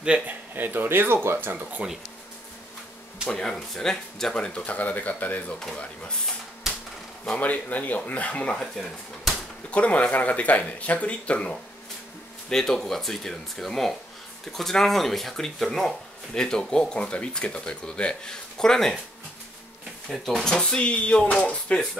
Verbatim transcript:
で、えー、と冷蔵庫はちゃんとここにここにあるんですよね。ジャパネット高田で買った冷蔵庫があります。まあ、あまり何がなものは入ってないんですけど、これもなかなかでかいね、ひゃくリットルの冷凍庫がついてるんですけども、でこちらの方にもひゃくリットルの冷凍庫をこの度つけたということで、これはね、えっと貯水用のスペース